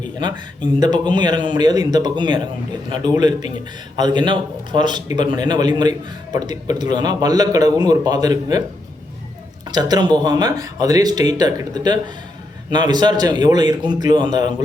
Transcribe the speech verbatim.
ஏன்னா இந்த பக்கமும் இறங்க முடியாது, இந்த பக்கமும் இறங்க முடியாது, நடுவில் இருப்பீங்க. அதுக்கு என்ன ஃபாரஸ்ட் டிபார்ட்மெண்ட் என்ன வழிமுறைப்படுத்தி படுத்திக்கிட்டாங்கன்னா, வல்லக்கடவுன்னு ஒரு பாதை இருக்குங்க, சத்திரம் போகாமல் அதிலே ஸ்ட்ரெயிட்டாக கிட்டத்தட்ட நான் விசாரித்தேன் எவ்வளோ இருக்கும் கிலோ அந்த